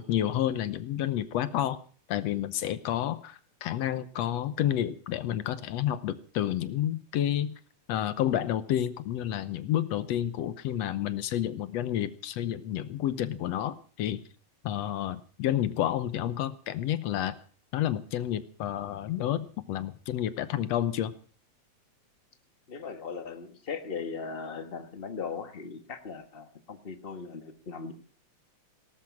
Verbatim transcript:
nhiều hơn là những doanh nghiệp quá to, tại vì mình sẽ có khả năng, có kinh nghiệm để mình có thể học được từ những cái ờ, công đoạn đầu tiên, cũng như là những bước đầu tiên của khi mà mình xây dựng một doanh nghiệp, xây dựng những quy trình của nó. Thì ờ, doanh nghiệp của ông thì ông có cảm giác là nó là một doanh nghiệp ờ, lớn hoặc là một doanh nghiệp đã thành công chưa? Nếu mà gọi là xét về à, nằm trên bản đồ á, thì chắc là à, công ty tôi là được nằm